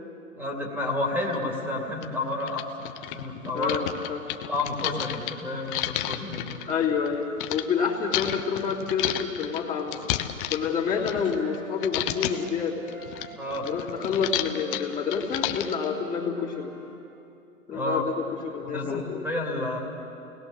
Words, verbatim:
آه، د ما هو حلو، بس أنا باحب بتاع برّه أحسن، باحس إن بتاع برّه آه، آه. طعمه كشري، أنت فاهم أنت الكشري. أيوه، أيوه. وفي الأحسن كمان إنّك تروح بعد كده تاكل في المطعم. كُنّا زمان أنا وأصحابي محمود وزياد آه. نروح نخلّص من من المدرسة نطلع على طول ناكل كشري. نروح نقعد آه. ناكل كشري من هناك بالذات على طول. هي ال